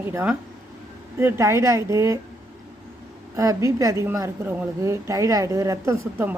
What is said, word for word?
ஆகிடும். இது thyroid, BP அதிகமாக இருக்கிறவங்களுக்கு டைராய்டு, ரத்தம் சுத்தம்